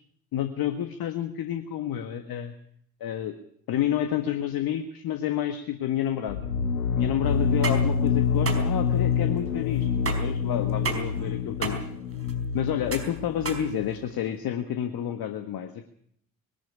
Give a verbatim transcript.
não te preocupes, estás um bocadinho como eu. É, é, para mim não é tanto os meus amigos, mas é mais tipo a minha namorada. A minha namorada vê alguma coisa que gosta, ah, quero, quero muito ver isto. Pois, lá, lá vou eu ver aquilo também. Mas olha, aquilo que estavas a dizer desta série de ser um bocadinho prolongada demais,